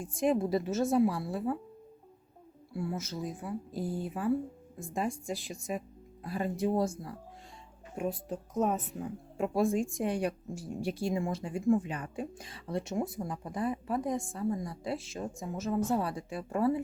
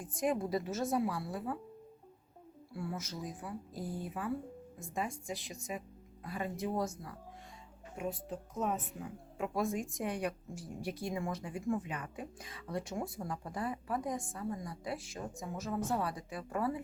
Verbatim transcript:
Це буде дуже заманливо, можливо, і вам здасться, що це грандіозно, просто класна пропозиція, в якій не можна відмовляти, але чомусь вона падає, падає саме на те, що це може вам завадити.